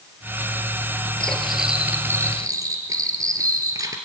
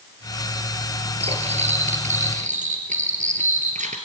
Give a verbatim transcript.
(no speech)